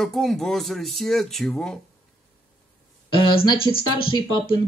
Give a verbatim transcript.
В каком возрасте, от чего? Значит, старший папин